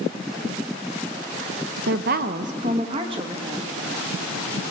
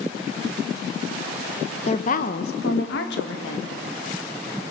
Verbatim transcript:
Their vowels form an arch over them.